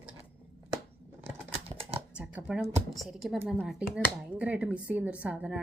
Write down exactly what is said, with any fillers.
ചക്കപ്പഴം ശരിക്കും പറഞ്ഞാൽ നാട്ടിൽ നിന്ന് ഭയങ്കരമായിട്ട് മിസ് ചെയ്യുന്നൊരു സാധനമാണ്.